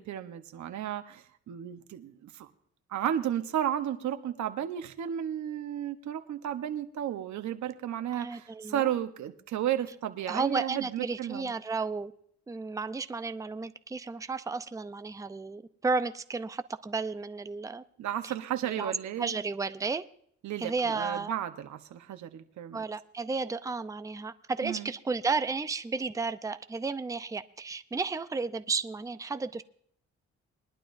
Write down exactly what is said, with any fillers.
pyramids معناها م ك ف عندهم نتصور عندهم طرق متاع بني خير من طرق متاع بني تو، غير بركا معناها هذا ال صاروا ك كوارث هو طبيعية أنا هدمت لهم. تاريخيًا راهو ما عنديش معناها المعلومات الكافية، مش عارفة أصلًا معناها الpyramids كانوا حتى قبل من ال العصر من الحجري العصر والّا الحجري والّا لا، لا ق آآ هذايا بعد العصر الحجري الpyramids. فوالا هذايا دو أن معناها خاطر أنتِ كي إمم. تقول دار أنا يمشي في بالي دار دار، هذايا من ناحية، من ناحية أخرى إذا باش معناها نحددوا